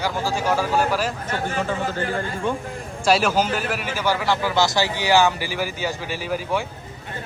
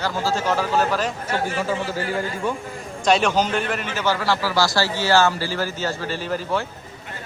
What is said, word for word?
ঢাকার মধ্যে থেকে অর্ডার করলে পারে চব্বিশ ঘন্টার মধ্যে ডেলিভারি দিব। চাইলে হোম ডেলিভারি নিতে পারবেন, আপনার বাসায় গিয়ে আম ডেলিভারি দিয়ে আসবে ডেলিভারি বয়।